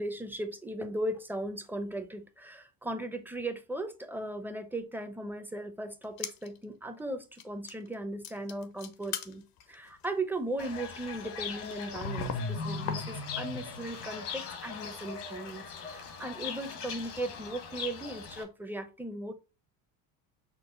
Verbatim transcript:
relationships, even though it sounds contradicted, contradictory at first. Uh, when I take time for myself, I stop expecting others to constantly understand or comfort me. I become more emotionally independent and balanced. This reduces unnecessary conflicts and misunderstandings. I'm able to communicate more clearly instead of reacting more